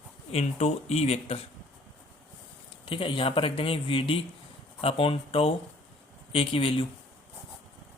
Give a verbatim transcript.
Into E vector, ठीक है। यहाँ पर रख देंगे वी डी अपॉन टो ए की वैल्यू,